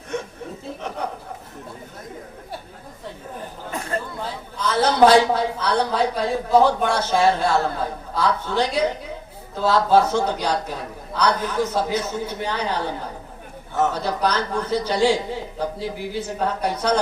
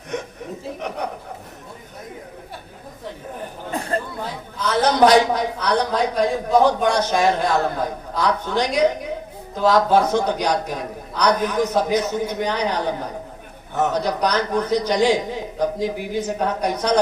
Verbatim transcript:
आलम भाई आलम भाई पहले बहुत बड़ा शायर है आलम भाई, आप सुनेंगे तो आप बरसों तक याद करेंगे। आज बिल्कुल सफेद सूट में आए हैं आलम भाई, और जब कानपुर से चले तो अपनी बीवी से कहा कैसा